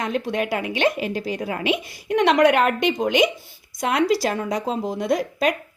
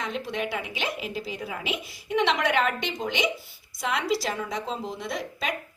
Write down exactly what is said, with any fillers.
Channel പുതിയതായിട്ടാണെങ്കിൽ എൻ്റെ പേര് റാണി. ഇന്ന് നമ്മളൊരു അടിപൊളി സാൻഡ്വിച്ചാണ് ഉണ്ടാക്കുവാൻ പോകുന്നത്. പെട്ടെന്ന്